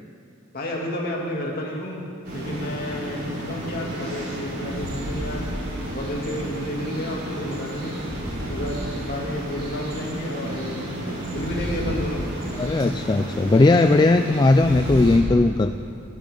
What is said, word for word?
भाई अभी तो मैं अपने घर पर ही हूँ, लेकिन मैं सोचता हूँ कि यार बहुत अच्छे देखेंगे और अरे अच्छा अच्छा, बढ़िया है बढ़िया है, तुम आ जाओ, मैं तो यहीं पर हूँ कल।